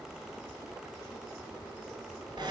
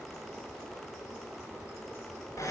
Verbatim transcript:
(no speech)